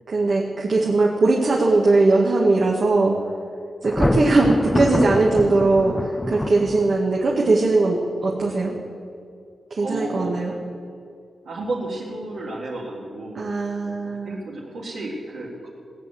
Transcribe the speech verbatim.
근데 그게 정말 보리차 정도의 연함이라서 이제 커피가 느껴지지 않을 정도로 그렇게 드신다는데 그렇게 드시는 건 어떠세요? 괜찮을 것 같나요? 어. 아 한 번도 시도를 안 해 봐 가지고 아. 혹시 그 커